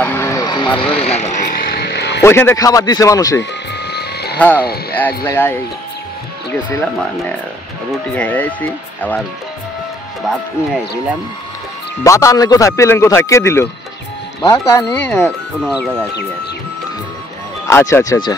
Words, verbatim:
ওইখান থেকে খাবার দিছে মানুষে? হ্যাঁ, এক জায়গায় গেছিলাম, মানে রুটি খেয়ে আইছি, আবার ভাত নিয়ে আইছিলাম। ভাত আনলে কোথায় পেলেন, কোথায় কে দিল? ভাত আনি কোনো জায়গায় থেকে। আচ্ছা আচ্ছা আচ্ছা।